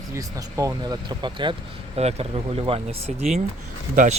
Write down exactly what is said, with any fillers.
Звісно ж, повний електропакет, електрорегулювання сидінь, датчик